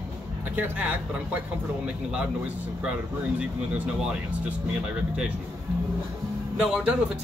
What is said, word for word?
I can't act, but I'm quite comfortable making loud noises in crowded rooms even when there's no audience, just me and my reputation. No, I'm done with it.